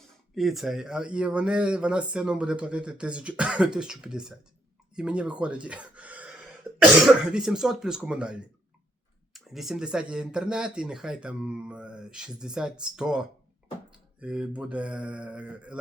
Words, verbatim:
І цей, а, і вони, вона з сином буде платити тисячу п'ятдесят. І мені виходить вісімсот плюс комунальні. вісімдесят є інтернет, і нехай там шістдесят сто буде